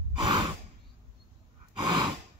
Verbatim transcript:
(no speech)